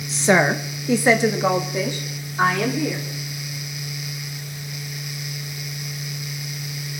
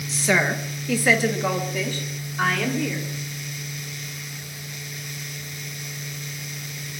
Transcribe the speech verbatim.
"Sir," he said to the goldfish, "I am here."